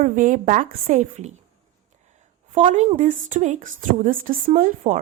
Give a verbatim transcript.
way back safely. Following these tweaks through this decimal form.